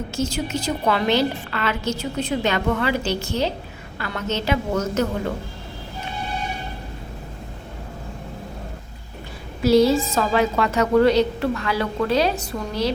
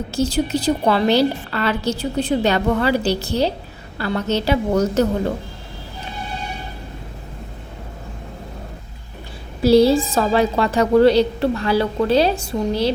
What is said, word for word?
কিছু কিছু কমেন্ট আর কিছু কিছু ব্যবহার দেখে আমাকে এটা বলতে হলো। প্লিজ সবাই কথাগুলো একটু ভালো করে শুনে